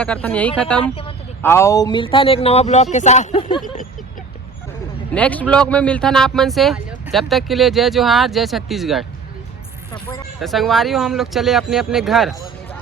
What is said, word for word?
करता यही खत्म। आओ मिलता एक नवा ब्लॉग के साथ नेक्स्ट ब्लॉग में मिलता ना आप मन से। जब तक के लिए जय जोहार, जय छत्तीसगढ़। तो संगवारियों हम लोग चले अपने अपने घर।